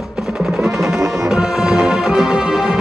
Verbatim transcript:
(no speech)